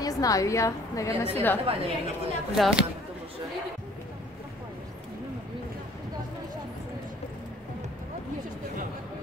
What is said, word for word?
Не знаю, я, наверное, сюда. Да.